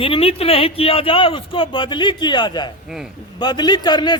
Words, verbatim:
निर्मित नहीं किया जाए, उसको बदली किया जाए। बदली करने